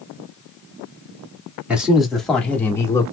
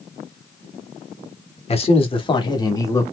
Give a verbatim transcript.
As soon as the thought hit him, he looked